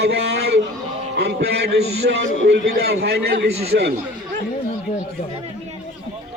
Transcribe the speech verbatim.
umpire decision will be the final decision.